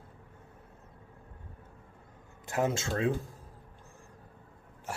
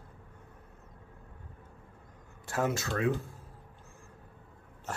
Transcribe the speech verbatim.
Tan true.